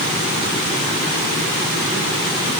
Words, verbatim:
(no speech)